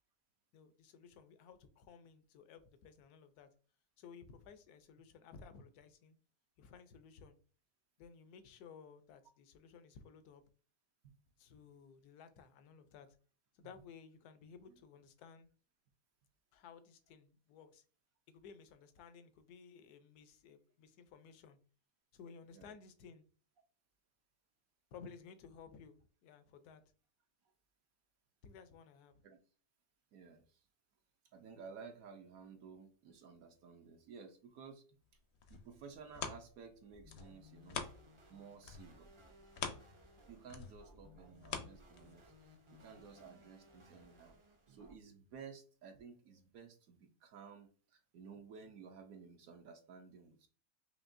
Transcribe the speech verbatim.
the, the solution, how to come in to help the person and all of that. So you provide a solution after apologizing, you find solution, then you make sure that the solution is followed up to the latter and all of that. So that way you can be able to understand how this thing works. It could be a misunderstanding, it could be a, mis- a misinformation. So when you Yeah. understand this thing, probably it's going to help you. Yeah, for that. I think that's one I have. Yes. Yes. I think I like how you handle misunderstandings. Yes, because the professional aspect makes things, you know, more serious. You can't just talk anyhow, let's be honest. You can't just address things anyhow. So it's best, I think it's best to be calm, you know, when you're having a misunderstanding with